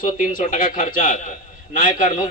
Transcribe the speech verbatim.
तीन सौ टका खर्चा नायकर